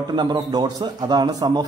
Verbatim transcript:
Total number of dots, that is sum of